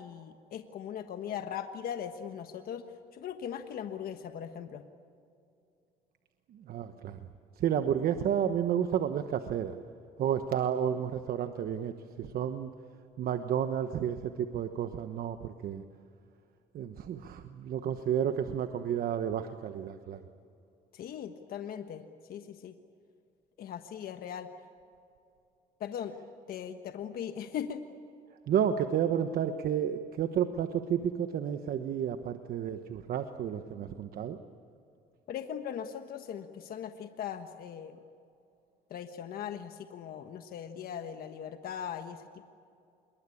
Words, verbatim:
y es como una comida rápida, le decimos nosotros. Yo creo que más que la hamburguesa, por ejemplo. Ah, claro. Sí, la hamburguesa a mí me gusta cuando es casera o está o en un restaurante bien hecho. Si son McDonald's y ese tipo de cosas, no, porque eh, lo considero que es una comida de baja calidad, claro. Sí, totalmente. Sí, sí, sí. Es así, es real. Perdón, te interrumpí. No, que te voy a preguntar, ¿qué, qué otro plato típico tenéis allí aparte del churrasco y los que me has contado? Por ejemplo, nosotros en lo que son las fiestas eh, tradicionales, así como, no sé, el Día de la Libertad y ese tipo,